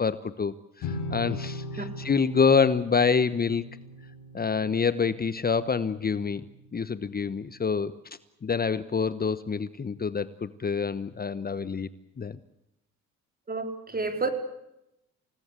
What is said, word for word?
for Puttu, and she will go and buy milk uh, nearby tea shop and give me. Used to give me. So then I will pour those milk into that Puttu and and I will eat. Then Okay. For